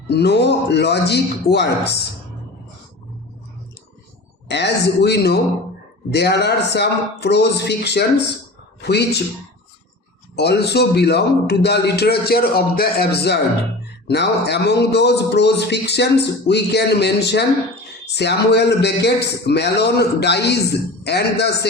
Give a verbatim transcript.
no logic works. As we know, there are some prose fictions which also belong to the literature of the absurd. Now, among those prose fictions, we can mention Samuel Beckett's Malone Dies and the